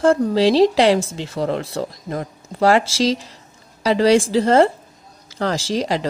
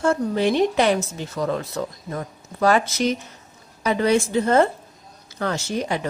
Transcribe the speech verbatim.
or many times before also. Not what she advised her? Ah, she advised.